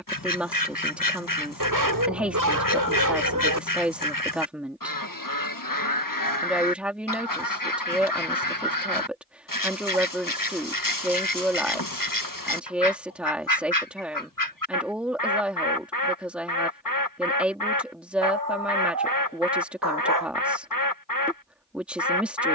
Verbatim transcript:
be mustered into companies and hasten to put themselves at the disposal of the government. And I would have you notice that here are Mister Fitzherbert and your reverence too, fleeing for your lives, and here sit I, safe at home, and all, as I hold, because I have been able to observe by my magic what is to come to pass, which is a mystery